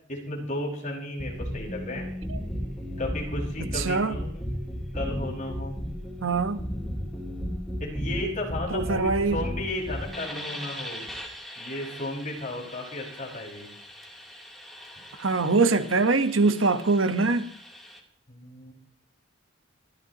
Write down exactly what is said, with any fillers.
इसमें दो ऑप्शन ही मेरे को सही लग रहे हैं, कभी खुशी कभी अच्छा। गम, कल हो ना हो। हाँ लेकिन यही तो था तो फिर मतलब, भाई सॉन्ग भी यही था ना, कल हो ना हो। ये सॉन्ग भी था और काफी अच्छा था ये। हाँ हो सकता है भाई, चूज तो आपको करना है। हम्म,